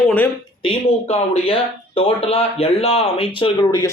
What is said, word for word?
ஒன்று திமுகவுடைய டோட்டலா எல்லா அமைச்சர்களுடைய